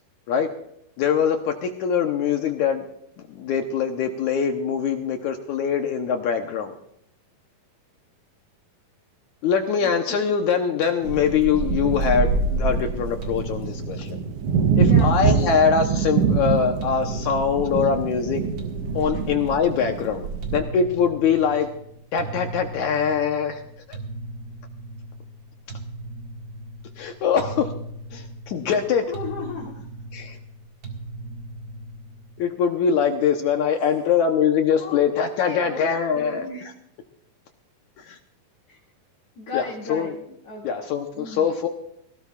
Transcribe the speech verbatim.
right? There was a particular music that they play, they played, movie makers played in the background. Let me answer you, then then maybe you you had a different approach on this question. If Yeah. I had a sim uh, a sound or a music on in my background, then it would be like ta ta ta ta. Oh, get it? It would be like this when I enter the music, just play ta ta ta ta. Got Yeah. it, got So it. yeah. Okay. So so for